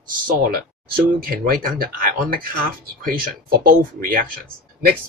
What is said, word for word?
solid. So you can write down the ionic half equation for both reactions. Next,